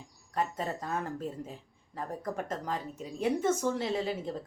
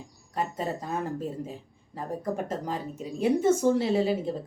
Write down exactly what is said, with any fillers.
கர்த்தரை தான் நம்பி இருந்தேன், நான் வெட்கப்பட்டது மாதிரி நிற்கிறேன். எந்த சூழ்நிலையில் நீங்கள்